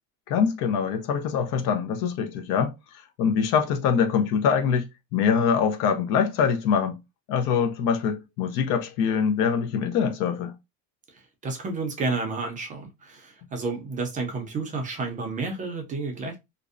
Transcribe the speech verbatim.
Ganz genau, jetzt habe ich das auch verstanden. Das ist richtig, ja. Und wie schafft es dann der Computer eigentlich, mehrere Aufgaben gleichzeitig zu machen? Also zum Beispiel Musik abspielen, während ich im Internet surfe. Das können wir uns gerne einmal anschauen. Also, dass dein Computer scheinbar mehrere Dinge gleichzeitig